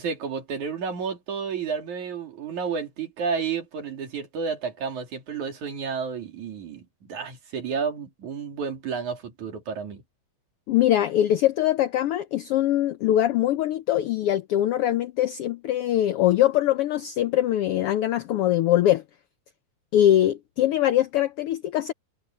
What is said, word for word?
sé, como tener una moto y darme u- una vueltica ahí por el desierto de Atacama. Siempre lo he soñado y, y, ay, sería un un buen plan a futuro para mí. Mira, el desierto de Atacama es un lugar muy bonito y al que uno realmente siempre, o yo por lo menos siempre me dan ganas como de volver. Eh, tiene varias características